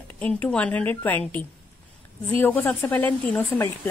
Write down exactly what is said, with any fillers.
Into one hundred twenty. Zero को सबसे पहले इन तीनों से मल्टीप्लाई